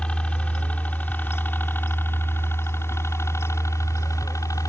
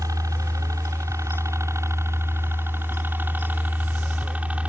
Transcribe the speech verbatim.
(no speech)